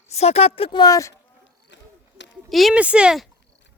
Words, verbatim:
Sakatlık var. İyi misin?